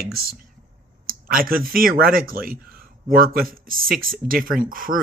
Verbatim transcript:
I could theoretically work with six different crews